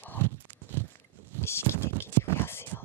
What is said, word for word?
意識的に増やすよ。